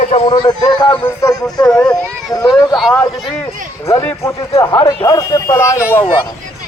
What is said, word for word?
जब उन्होंने देखा मिलते जुलते हुए कि लोग आज भी गली कूची से हर घर से पलायन हुआ हुआ है।